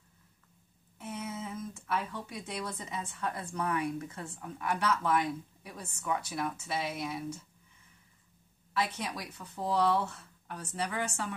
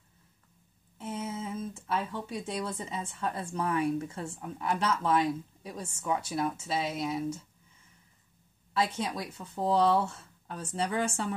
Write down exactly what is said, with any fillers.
And I hope your day wasn't as hot as mine, because I'm, I'm not lying. It was scorching out today, and I can't wait for fall. I was never a summer